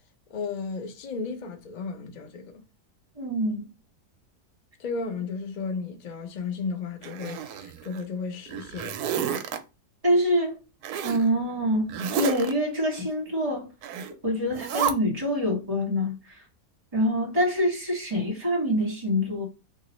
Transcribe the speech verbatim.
呃，吸引力法则好像叫这个。嗯，这个好像就是说，你只要相信的话，就会就会就会实现。但是，哦，对，因为这个星座，我觉得它跟宇宙有关嘛。然后，但是是谁发明的星座？